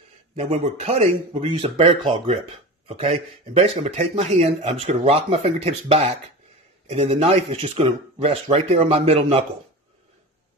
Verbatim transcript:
Now, when we're cutting, we're going to use a bear claw grip, okay? And basically, I'm going to take my hand, I'm just going to rock my fingertips back, and then the knife is just going to rest right there on my middle knuckle.